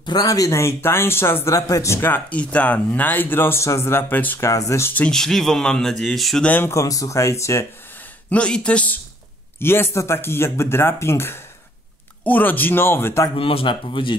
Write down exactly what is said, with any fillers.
Prawie najtańsza zdrapeczka i ta najdroższa zdrapeczka ze szczęśliwą, mam nadzieję, siódemką, słuchajcie. No i też jest to taki jakby draping urodzinowy, tak by można powiedzieć.